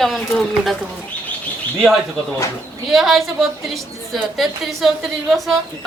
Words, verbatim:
কেমন কেউ উঠাতে বলবো। বিয়ে হয়েছে কত বছর? বিয়ে হয়েছে বত্রিশ তেত্রিশ চৌত্রিশ বছর।